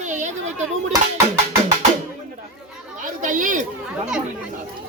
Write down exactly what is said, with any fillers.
ஏது வைக்கவும் முடியும். யாரு தாயி?